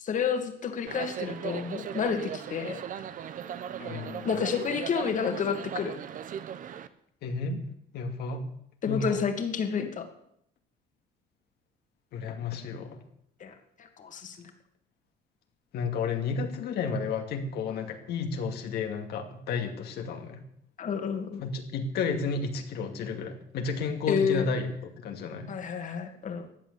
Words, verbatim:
それをずっと繰り返してると慣れてきて、なんか食に興味がなくなってくるえやばってことに最近気づいた。羨ましいわ。いや、結構おすすめ。なんか俺にがつぐらいまでは結構なんかいい調子でなんかダイエットしてたのね。うんうんまあちょいっかげつにいちキロ落ちるぐらい。めっちゃ健康的なダイエットって感じじゃない、はいはいはい。うん